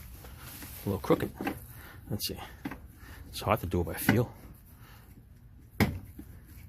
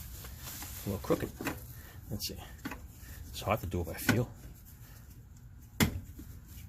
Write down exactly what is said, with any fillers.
a little crooked. Let's see. It's hard to do it by feel.